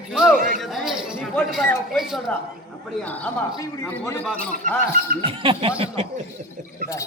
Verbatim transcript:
நீ போட்டு பாரு, அவ போய் சொல்றா. அப்படியா? ஆமா, நான் போட்டு பார்க்கணும்.